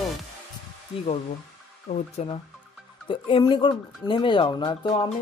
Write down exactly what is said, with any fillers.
কি করবো, তো হচ্ছে না, তো এমনি করে নেমে যাও না। তো আমি